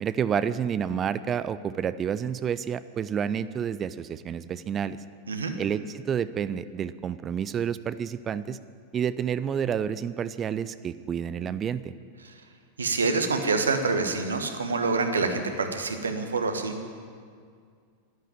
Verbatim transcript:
Mira que barrios en Dinamarca o cooperativas en Suecia pues lo han hecho desde asociaciones vecinales. Ujú. El éxito depende del compromiso de los participantes y de tener moderadores imparciales que cuiden el ambiente. Y si hay desconfianza entre vecinos, ¿cómo logran que la gente participe en un foro así?